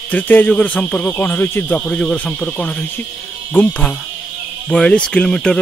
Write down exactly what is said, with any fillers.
तृतीय युगर संपर्क कौन रही द्वापर युगर संपर्क कौन रही गुंफा बयालीस किलोमीटर